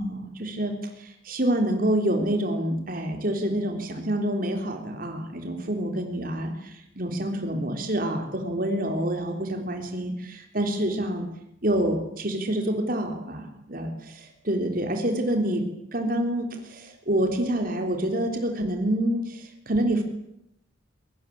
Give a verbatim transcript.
哦，就是希望能够有那种，哎，就是那种想象中美好的啊，那种父母跟女儿那种相处的模式啊，都很温柔，然后互相关心，但事实上又其实确实做不到啊，呃，对对对，而且这个你刚刚我听下来，我觉得这个可能可能你